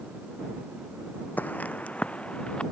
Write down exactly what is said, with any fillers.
(no speech)